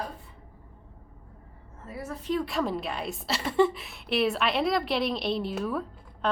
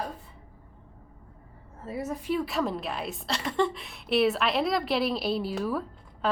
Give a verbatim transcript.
there's a few coming, guys, is I ended up getting a new